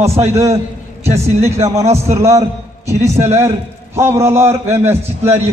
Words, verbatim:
olsaydı kesinlikle manastırlar, kiliseler, havralar ve mescitler